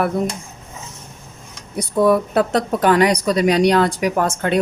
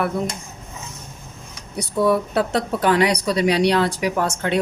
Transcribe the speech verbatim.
डाल दूँगी। इसको तब तक पकाना है, इसको दरमियानी आंच पे पास खड़े